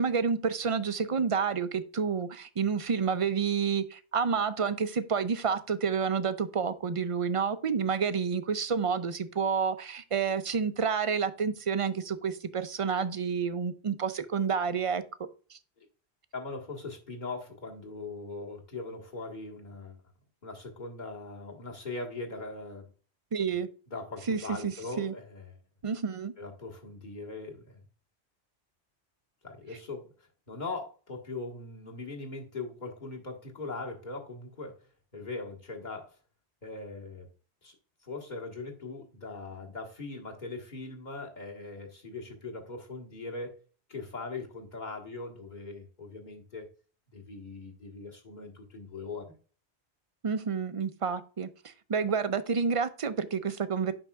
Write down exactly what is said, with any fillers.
Magari un personaggio secondario che tu in un film avevi amato, anche se poi di fatto ti avevano dato poco di lui, no, quindi magari in questo modo si può, ehm, centrare l'attenzione anche su questi personaggi un un po' secondari, ecco. Chiamano forse spin-off quando tirano fuori una una seconda una serie da Sì. da Sì, sì, sì, sì, qualcos'altro, sì. ehm, Mh-mh. per approfondire, ehm sai, adesso non ho proprio un non mi viene in mente un qualcuno in particolare, però comunque è vero, cioè da ehm, s forse hai ragione tu, da da film a telefilm, ehm, si riesce più ad approfondire che fare il contrario, dove ovviamente devi devi riassumere tutto in due ore. Mh-mh, infatti. Beh guarda, ti ringrazio perché questa conver